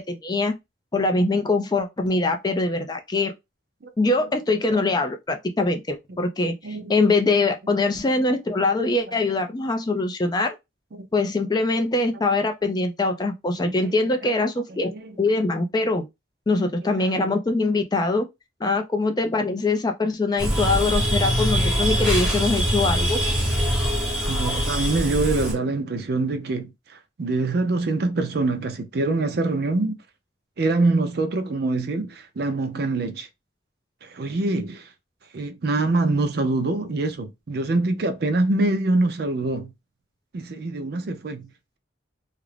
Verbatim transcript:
tenía, por la misma inconformidad, pero de verdad que yo estoy que no le hablo prácticamente, porque en vez de ponerse de nuestro lado y ayudarnos a solucionar, pues simplemente estaba era pendiente a otras cosas. Yo entiendo que era su fiesta y demás, pero nosotros también éramos tus invitados. Ah, ¿cómo te parece esa persona ahí toda grosera con nosotros y que le hubiésemos hecho algo? No, a mí me dio de verdad la impresión de que de esas doscientas personas que asistieron a esa reunión, éramos nosotros, como decir, la mosca en leche. Oye, eh, nada más nos saludó y eso. Yo sentí que apenas medio nos saludó y, se, y de una se fue.